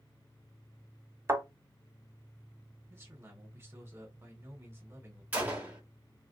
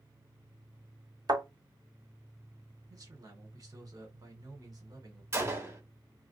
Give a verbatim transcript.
Mister Lamel bestows a by no means loving opinion.